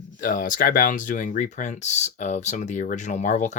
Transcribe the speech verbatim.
uh, Skybound's doing reprints of some of the original Marvel